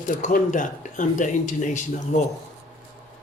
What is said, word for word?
the conduct under international law.